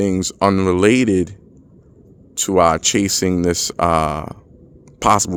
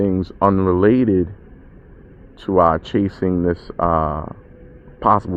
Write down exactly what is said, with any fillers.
things unrelated to our chasing this uh, possible